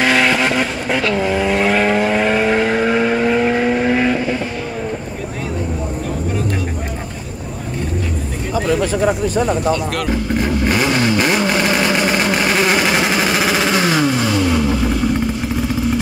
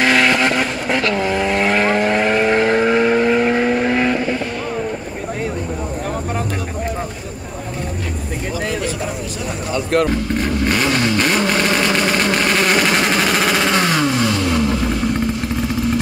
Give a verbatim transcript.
Let's go.